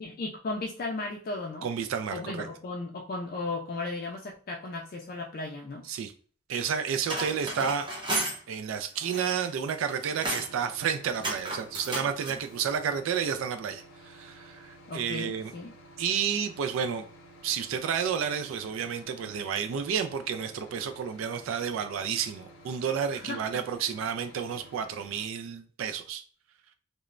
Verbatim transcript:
Y y con vista al mar y todo, Con ¿no? vista al mar, O bueno, o correcto. con o con o como le diríamos acá, con acceso a la playa, ¿no? Sí, esa ese hotel está en la esquina de una carretera que está frente a la playa. O sea, usted nada más tenía que cruzar la carretera y ya está en la playa. Okey, Eh, sí. y pues bueno, si usted trae dólares, pues obviamente pues le va a ir muy bien porque nuestro peso colombiano está devaluadísimo. Un dólar equivale aproximadamente a unos cuatro mil pesos.